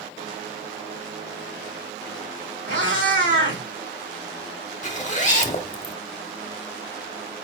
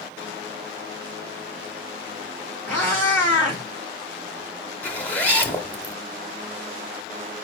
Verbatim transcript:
(no speech)